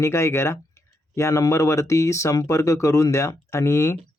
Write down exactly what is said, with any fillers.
आणि काय करा, या नंबरवरती संपर्क करून द्या आणि